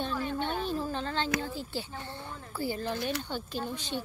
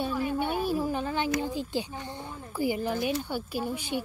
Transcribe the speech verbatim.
Nên nói nó là nhau thì kìa, quỷ lo lên hơi kia nó xịt